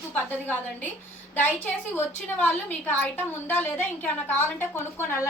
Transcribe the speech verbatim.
పద్ధతి కాదండి. దయచేసి వచ్చిన వాళ్ళు మీకు ఆ ఐటమ్ ఉందా లేదా ఇంకేమైనా కావాలంటే కొనుక్కొని వెళ్ళండి.